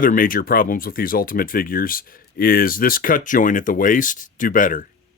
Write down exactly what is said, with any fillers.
Other major problems with these Ultimate figures is this cut joint at the waist. Do better.